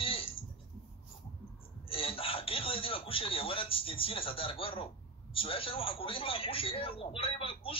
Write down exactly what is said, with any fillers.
إن حقيقة دي ما كوش يا ولد ستين سنة صدقني جرب سؤال عشان واحد كوري ما كوش